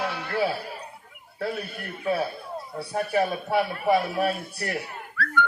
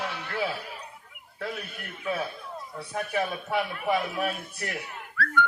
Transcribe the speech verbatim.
Telling people, such a pan pan man,